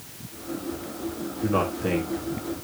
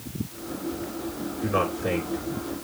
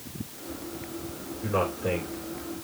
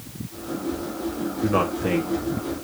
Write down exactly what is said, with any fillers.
Do not think.